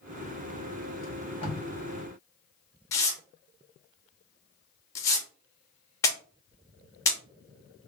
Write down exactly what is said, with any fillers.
(no speech)